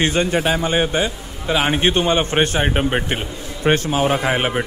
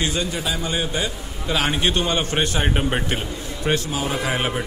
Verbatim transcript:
सीझनच्या टायमाला येत आहे तर आणखी तुम्हाला फ्रेश आयटम भेटतील, फ्रेश मावरा खायला भेटतील.